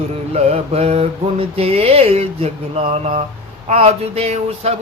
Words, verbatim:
दुर्लभ गुण थे जगलाना, आज देव सब